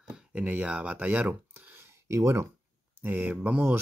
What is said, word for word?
en ella batallaron. Y bueno, eh, vamos